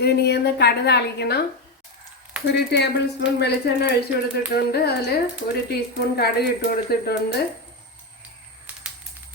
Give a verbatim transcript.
ഇനി ഒന്ന് കടുക് താളിക്കണം. ഒരു ടേബിൾ സ്പൂൺ വെളിച്ചെണ്ണ ഒഴിച്ചു കൊടുത്തിട്ടുണ്ട്. അതിൽ ഒരു ടീസ്പൂൺ കടുക് ഇട്ട് കൊടുത്തിട്ടുണ്ട്.